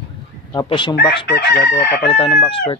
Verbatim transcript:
Tapos yung box sprockets, gagawa papalitan ng box sprocket.